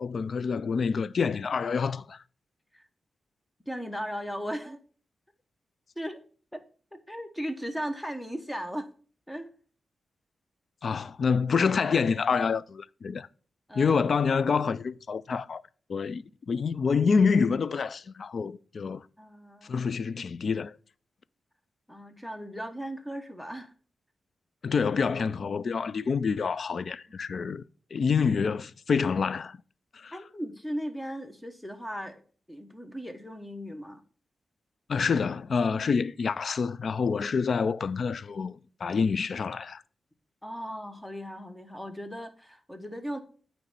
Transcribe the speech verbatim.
我本科是在国内一个店里的二幺幺读的。店里的二幺幺，我是这个指向太明显了。啊，那不是在店里的二幺幺读的，对的。因为我当年高考其实考的不太好，我我英我英语语文都不太行，然后就分数其实挺低的。啊，这样子比较偏科是吧？对，我比较偏科，我比较理工比较好一点，就是英语非常烂。哎，你去那边学习的话，不不也是用英语吗？呃，是的，呃，是雅思，然后我是在我本科的时候把英语学上来的。哦，好厉害，好厉害！我觉得，我觉得用